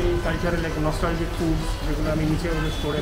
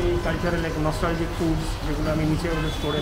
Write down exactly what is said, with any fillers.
cultural এক nostalgic foods যেগুলো আমি নিচে ওদের স্টোরে